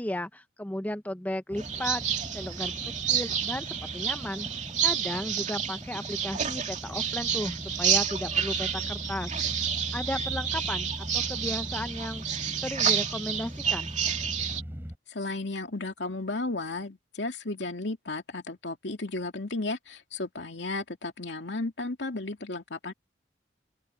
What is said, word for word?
ya, kemudian tote bag lipat, sendok garpu kecil, dan sepatu nyaman. Kadang juga pakai aplikasi peta offline tuh supaya tidak perlu peta kertas. Ada perlengkapan atau kebiasaan yang sering direkomendasikan? Selain yang udah kamu bawa, jas hujan lipat atau topi itu juga penting ya, supaya tetap nyaman tanpa beli perlengkapan